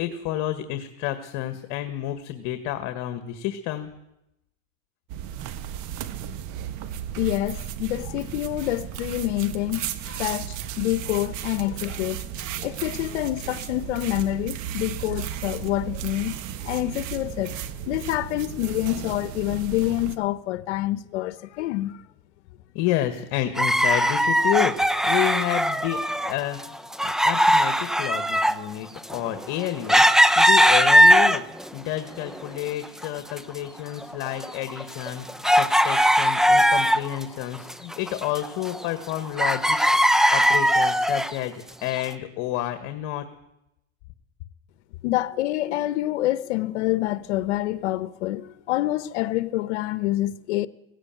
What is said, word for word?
It follows instructions and moves data around the system. Yes, the C P U does three main things: fetch, decode, and execute. It fetches the instruction from memory, decodes uh, what it means, and executes it. This happens millions or even billions of uh, times per second. Yes, and inside the C P U, we have the uh, arithmetic logic unit or A L U. The A L U does calculates uh, calculations like addition, subtraction, and comprehension. It also performs logic operations such as AND, O R, and NOT. The A L U is simple but uh, very powerful. Almost every program uses A